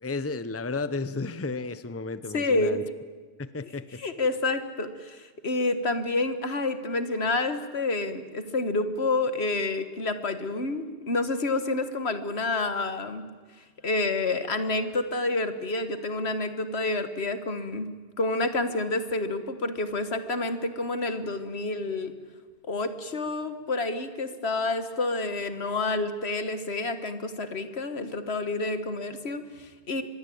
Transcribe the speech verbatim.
Es, la verdad es, es un momento emocionante. Sí, exacto. Y también, ay, te mencionaba este, este grupo, eh, Quilapayún. No sé si vos tienes como alguna eh, anécdota divertida. Yo tengo una anécdota divertida con, con una canción de este grupo porque fue exactamente como en el dos mil ocho por ahí que estaba esto de no al T L C acá en Costa Rica, el Tratado Libre de Comercio. Y